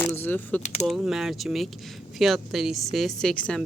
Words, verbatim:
Kırmızı futbol mercimek fiyatları ise seksen